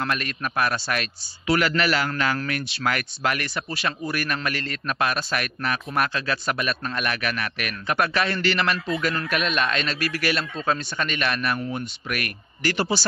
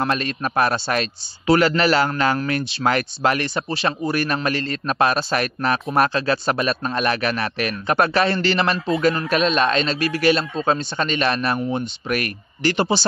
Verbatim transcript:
maliit na parasites. Tulad na lang ng mange mites, bali isa po siyang uri ng maliliit na parasite na kumakagat sa balat ng alaga natin. Kapag ka hindi naman po ganun kalala ay nagbibigay lang po kami sa kanila ng wound spray. Dito po sa